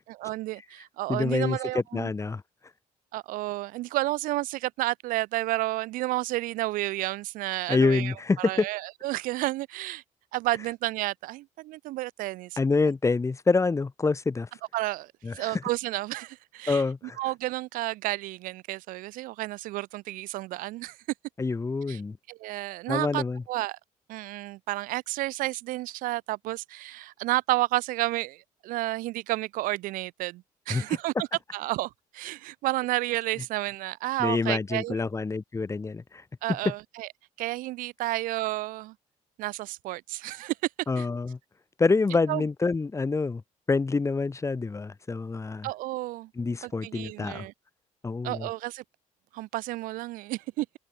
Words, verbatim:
Oo, hindi oo, Sino ba hindi yung naman na sikat na yung ano? oo, hindi ko alam kung sino mang sikat na atleta, pero hindi naman ako Serena Williams na alam mo Ayun. yung parang ano gano'n. Ah, badminton yata, ay badminton ba o tennis? Ano yun, tennis, pero ano, close enough. Oo, para so close enough. Oo. Hindi ako gano'n kagalingan kaya sabi ko, "Sige okey na siguro 'tong tig isang daan." Ayun. Kaya Tama naman. nakakatuwa, mm, parang exercise din siya tapos natatawa kasi kami na hindi kami coordinated na mga tao. Parang na-realize namin na, ah, okey Na-i-imagine ko kaya lang kung ano itsura niyan, ah. Oo, kaya kaya hindi tayo nasa sports. Oo, pero yung Ikaw badminton ano, friendly naman siya 'di ba, sa mga Oo, hindi 'pag sporty na tao. beginner. Oo. Oo, kasi hampasin mo lang, eh.